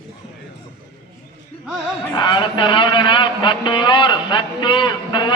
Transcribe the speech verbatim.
அடுத்த ரவுண்ட் பத்து ஓவர் சக்தி